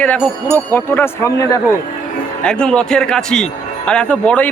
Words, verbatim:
দেখো পুরো কতটা সামনে দেখো একদম রথের কাছি আর এত বড়ই